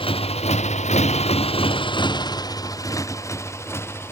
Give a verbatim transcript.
(no speech)